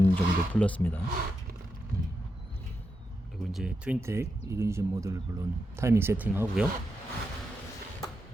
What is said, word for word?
정도 불렀습니다. 음. 그리고 이제 트윈텍 이그니션 모드를 물론 타이밍 세팅하고요.